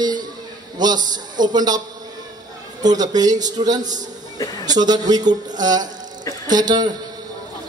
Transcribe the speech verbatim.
was opened up for the paying students so that we could uh, cater